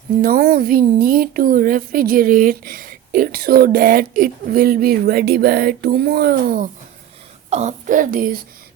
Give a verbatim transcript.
Now we need to refrigerate it so that it will be ready by tomorrow. After this,